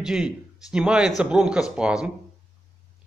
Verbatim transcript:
людей снимается бронхоспазм.